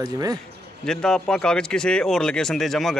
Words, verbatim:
ਜਿਵੇਂ ਜਿੱਦਾਂ ਆਪਾਂ ਕਾਗਜ਼ ਕਿਸੇ ਹੋਰ ਲੋਕੇਸ਼ਨ ਤੇ ਜਮ੍ਹਾਂ